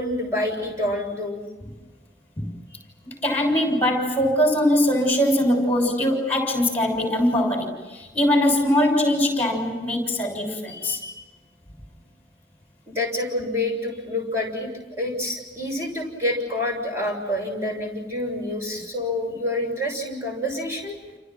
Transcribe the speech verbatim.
by it all though. Can be, but focus on the solutions and the positive actions can be empowering. Even a small change can make a difference. That's a good way to look at it. It's easy to get caught up in the negative news. So, you are interested in conversation?